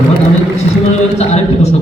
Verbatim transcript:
আমার শিশু মনে আরেকটি প্রশ্ন